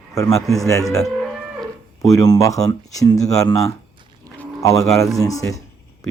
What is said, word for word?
Hörmətli izləyicilər, buyurun baxın ikinci qarına alaqara cinsi